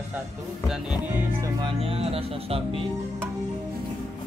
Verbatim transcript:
Satu, dan ini semuanya rasa sapi.